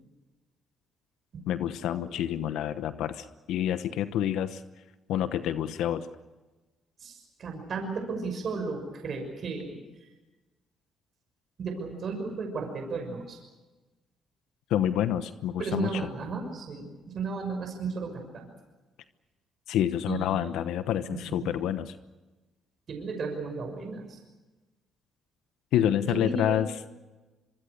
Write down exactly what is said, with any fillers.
Me gusta muchísimo, la verdad, parce. Y así que tú digas uno que te guste a vos. Cantante por sí solo, creo que de pronto el grupo de Cuarteto de Nos. Son muy buenos, me Pero es gusta una mucho. banda, ajá, sí. Es una banda más que un solo cantante. Sí, ellos son una banda, a mí me parecen súper buenos. Tiene letras demasiado buenas. Sí, suelen ser letras, Y